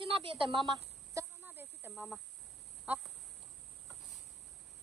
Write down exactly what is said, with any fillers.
去那边等妈妈，再到那边去等妈妈。好。